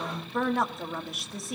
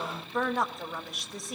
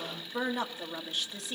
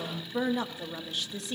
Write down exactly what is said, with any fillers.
Burn up the rubbish this